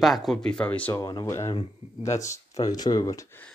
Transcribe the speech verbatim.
back would be very sore, and um, that's very true. But